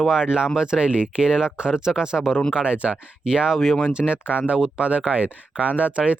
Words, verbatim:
वाढ लांबच राहिली, केलेला खर्च कसा भरून काढायचा या व्यवंचनेत कांदा उत्पादक आहेत. कांदा चाळीत